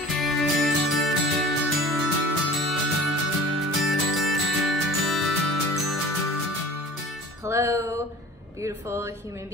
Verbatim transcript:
Hello, beautiful human beings.